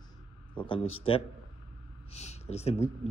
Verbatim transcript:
colocar no step, ele tem muito